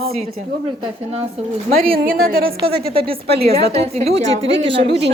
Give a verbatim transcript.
Бухгалтерский облик, да, финансовую. Марин, не надо рассказать, это бесполезно. Тут люди, ты видишь, люди